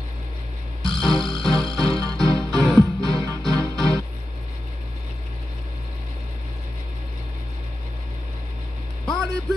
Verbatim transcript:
Party people.